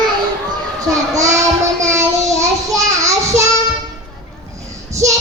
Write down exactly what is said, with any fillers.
सकाळ म्हणाली अशा अशा